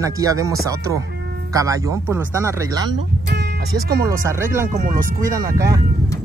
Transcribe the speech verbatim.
Aquí ya vemos a otro caballón, pues lo están arreglando. Así es como los arreglan, como los cuidan acá